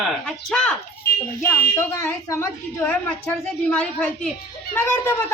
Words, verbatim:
अच्छा तो भैया हम तो गए हैं समझ कि जो है मच्छर से बीमारी फैलती है, मगर तो